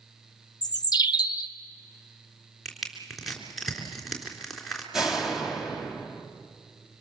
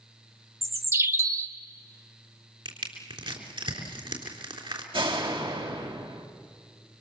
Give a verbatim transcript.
(no speech)